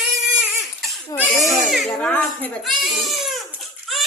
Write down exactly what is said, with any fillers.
जरा है बच्ची।